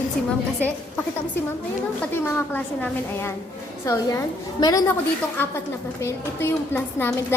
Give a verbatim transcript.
Si ma'am kasi, pakita mo si ma'am, ayan o, pati yung mga klase namin, ayan. So, yan. Meron ako ditong apat na papel. Ito yung plus namin.